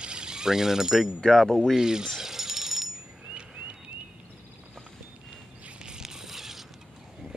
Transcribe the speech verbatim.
bringing in a big gob of weeds.